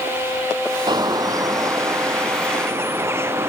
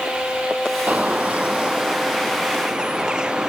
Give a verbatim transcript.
(no speech)